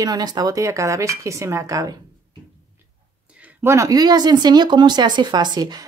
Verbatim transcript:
en esta botella cada vez que se me acabe. Bueno, yo ya os enseñé cómo se hace fácil.